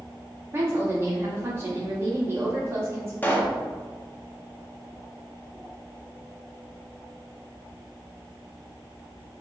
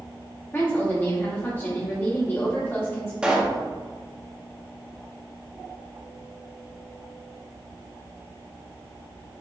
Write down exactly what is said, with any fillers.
Rental venue have a function in relieving the overflow concern.